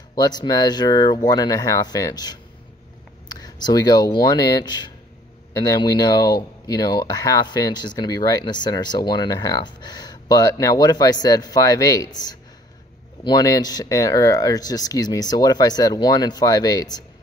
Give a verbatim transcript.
let's measure one and a half inch. So we go one inch, and then we know, you know, a half inch is going to be right in the center, so one and a half. But now what if I said five eighths? One inch, or, or just, excuse me, so what if I said one and five eighths?